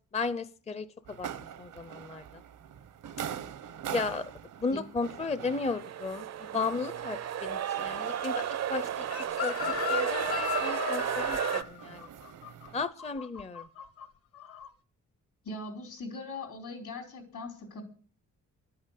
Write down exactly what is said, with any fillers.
Ben yine sigarayı çok abarttım son zamanlarda. Ya, bunu da kontrol edemiyorum. Bir bağımlılık artık benim için yani. İlk önce ilk başta iki üç soruşturup sonra kontrolü istedim yani. Ne yapacağımı bilmiyorum. Ya bu sigara olayı gerçekten sıkıntı.